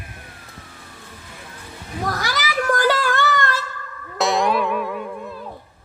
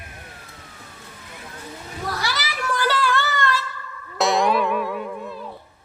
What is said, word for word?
মহারাজ মনে হয়